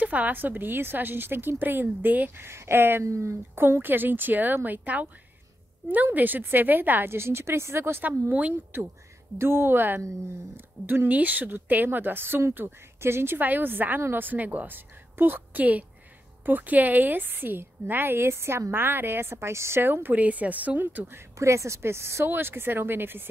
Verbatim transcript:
muito falar sobre isso, a gente tem que empreender é, com o que a gente ama e tal. Não deixa de ser verdade, a gente precisa gostar muito do, um, do nicho, do tema, do assunto que a gente vai usar no nosso negócio. Por quê? Porque é esse, né, esse amar, é essa paixão por esse assunto, por essas pessoas que serão beneficiadas,